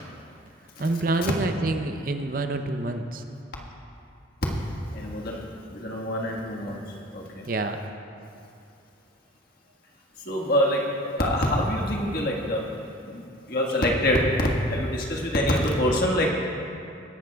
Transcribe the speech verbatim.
I'm planning, I think, in one or two months. In within, within one and two months. Okay. Yeah. So, uh, like, uh, how do you think uh, like uh, you have selected? Have you discussed with any other person? Like,